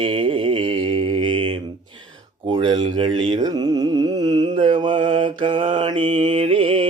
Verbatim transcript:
குழல்கள் இருந்தவ காணீரே.